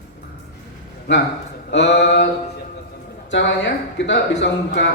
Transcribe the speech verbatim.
Nah, uh, caranya kita bisa membuka